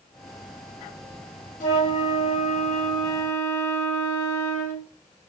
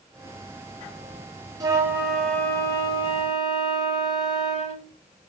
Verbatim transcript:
(no speech)